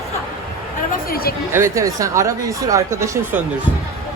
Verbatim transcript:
Araba sürecekmiş. Evet evet sen arabayı sür, arkadaşın söndürsün.